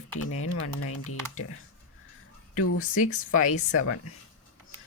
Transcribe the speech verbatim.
fifty-nine, one ninety-eight, two six five seven.